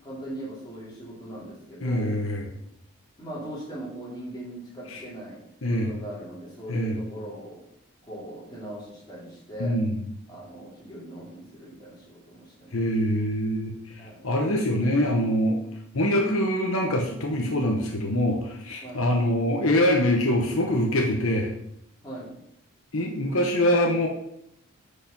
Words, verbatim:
簡単に言えばそういう仕事なんですけど、うん、まあどうしてもこう人間に近づけない部分があるので、うん、そういうところをこう手直ししたりして、うん、あの企業に納品するみたいな仕事もしてます。へー、はい、あれですよね、あの翻訳なんか特にそうなんですけども、はい、あの エーアイ の影響をすごく受けてて、はい、昔はもう